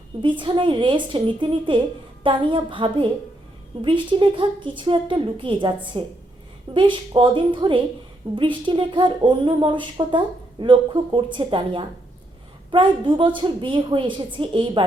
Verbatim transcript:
বিছানায় রেস্ট নিতে নিতে তানিয়া ভাবে বৃষ্টিলেখা কিছু একটা লুকিয়ে যাচ্ছে। বেশ কদিন ধরে বৃষ্টিলেখার অন্যমনস্কতা লক্ষ্য করছে তানিয়া। প্রায় দু বছর বিয়ে হয়ে এসেছে এই বাড়ি